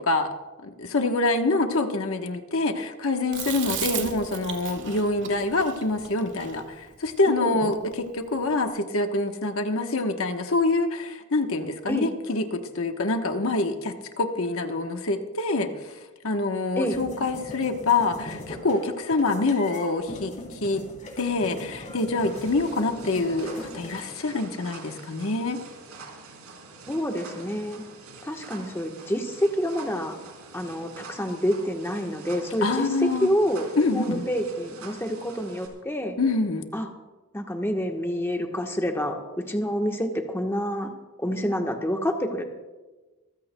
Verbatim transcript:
か、それぐらいの長期な目で見て改善するので、もうその病院代は浮きますよみたいな。そしてあの結局は節約につながりますよみたいな、そういうなんていうんですかえね、え、切り口というか、なんかうまいキャッチコピーなどを載せて、あのええ、紹介すれば結構お客様目を引引いて、でじゃあ行ってみようかなっていう方いらっしゃるんじゃないですかね。そうですね。確かにそういう実績がまだあのたくさん出てないので、そういうあ実績あ、をうんホームページに載せることによって、うん、うん、あ、なんか目で見える化すれば、うちのお店ってこんなお店なんだって分かってくれ